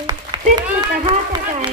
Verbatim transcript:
Bitte, der Hater.